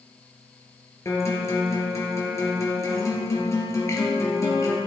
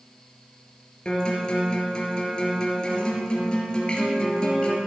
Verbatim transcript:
(no speech)